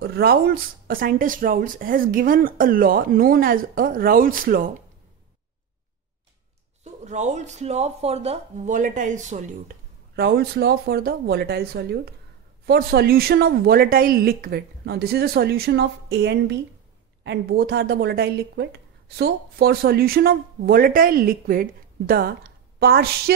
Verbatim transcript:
Rawls, a scientist Rawls, has given a law known as a Rawls law. So Rawls law for the volatile solute. Rawls law for the volatile solute. For solution of volatile liquid. Now this is a solution of A and B and both are the volatile liquid. So for solution of volatile liquid, the partial